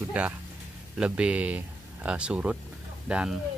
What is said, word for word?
sudah lebih uh, surut dan